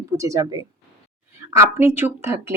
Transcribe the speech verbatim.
বুঝে যাবে। আপনি চুপ থাকলে